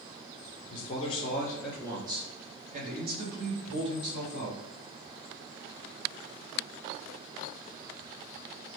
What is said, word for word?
His father saw it at once, and instantly pulled himself up.